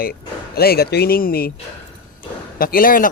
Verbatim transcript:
Alay, ga training me. Nakilar na